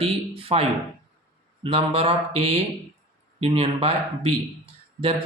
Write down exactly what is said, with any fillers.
thirty-five. Number of A union by B. Therefore